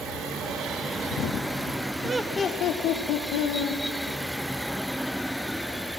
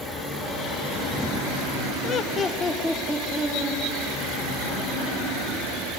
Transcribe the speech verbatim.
(no speech)